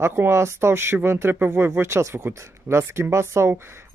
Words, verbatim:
Acum stau și vă întreb pe voi, voi ce ați făcut? Le-ați schimbat sau